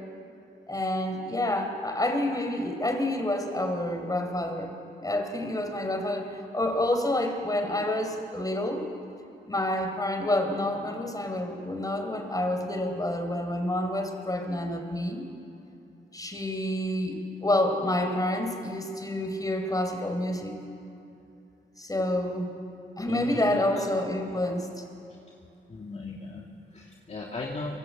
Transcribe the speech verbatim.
And yeah, I think maybe I think it was our grandfather. I think it was my grandfather. Or also like when I was little, my parent well not not was I when not when I was little, but when my mom was pregnant of me, she well my parents used to hear classical music. So maybe that also influenced. Oh my god. Yeah, I know.